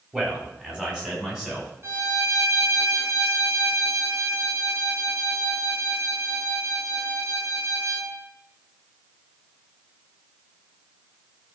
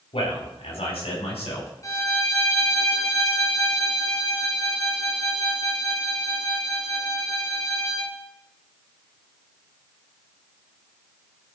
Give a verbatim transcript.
Well, as I said myself,